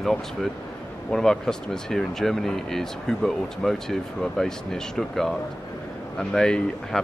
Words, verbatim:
In Oxford, one of our customers here in Germany is Huber Automotive, who are based near Stuttgart, and they have